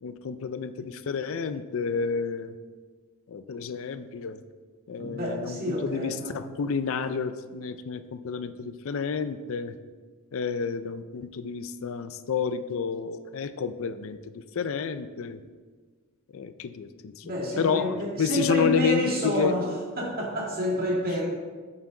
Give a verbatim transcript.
completamente differente, per esempio, eh, Beh, da un sì, punto okay, di vista ma... culinario è completamente differente, eh, da un punto di vista storico è completamente differente. Eh, che dirti, insomma. Beh, però sempre, questi sono elementi che... sono. Sempre i peri.